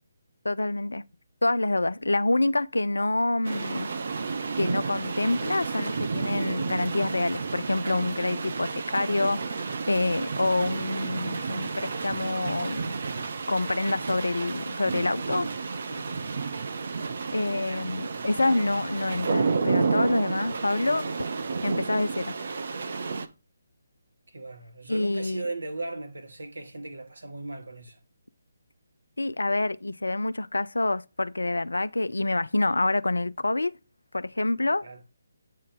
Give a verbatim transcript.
Totalmente. Todas las deudas. Las únicas que no, que no contempla son las que tienen garantías reales. Por ejemplo, un crédito hipotecario eh, o un préstamo con prenda sobre el, sobre el auto. Eh, esas no, no entran. Pero todo lo demás, Pablo, empezás de cero. Qué bárbaro. Yo nunca he sido de Y endeudarme, pero sé que hay gente que la pasa muy mal con eso. sí, a ver, y se ven muchos casos porque de verdad que, y me imagino ahora con el COVID, por ejemplo, Claro.